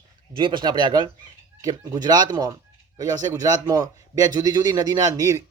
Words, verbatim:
જોઈએ પ્રશ્ન આપણે આગળ કે ગુજરાતમાં કઈ આવશે? ગુજરાતમાં બે જુદી જુદી નદીના નીર